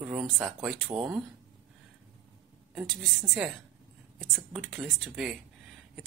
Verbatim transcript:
rooms are quite warm, and to be sincere, it's a good place to be.